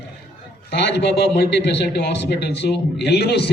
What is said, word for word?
ತಾಜ್ ಬಾಬಾ multi speciality hospitals ಎಲ್ಲರೂ